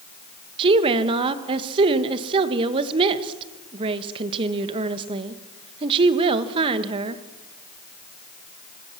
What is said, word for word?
She ran off as soon as Sylvia was missed, Grace continued earnestly, and she will find her.